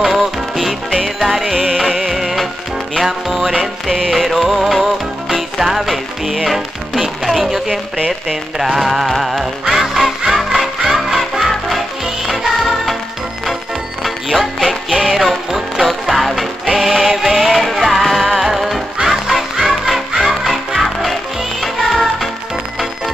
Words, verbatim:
y te daré mi amor entero, y sabes bien, mi cariño siempre tendrás. Yo te quiero mucho, sabes, de verdad.